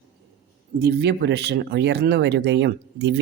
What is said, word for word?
ദിവ്യപുരുഷൻ ഉയർന്നു വരുകയും ദിവ്യ